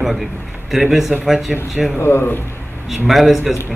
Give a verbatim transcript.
Trebuie să facem ceva. Uh, și mai ales că spun